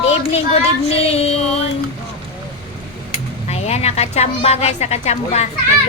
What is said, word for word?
Good evening, good evening. Ayan, nakachamba guys, nakachamba.